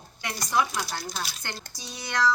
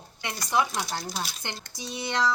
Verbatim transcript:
เป็นซอสมากันค่ะเส้นเจียว